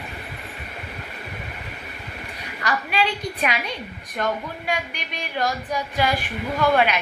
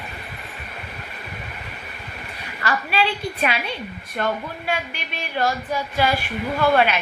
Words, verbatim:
আপনারা কি জানেন জগন্নাথ দেবের রথযাত্রা শুরু হওয়ার আগে